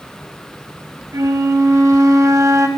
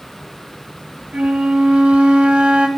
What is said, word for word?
(no speech)